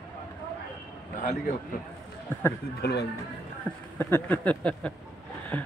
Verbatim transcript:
हाली के ऊपर